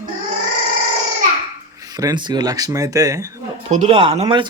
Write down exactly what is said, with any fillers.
friends ఇక లక్ష్మి అయితే పొద్దున అన్నం మరి